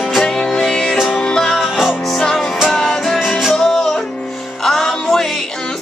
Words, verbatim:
Take me to my wholesome Father, Lord. I'm waiting.